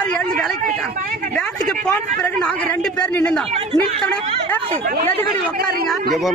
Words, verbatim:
எழுந்து வேலைக்கு போயிட்டாங்க. வேலைக்கு போன பிறகு நாங்க ரெண்டு பேர் நின்னுந்தோம். நின்ன உடனே எதுக்கடி உட்காருங்க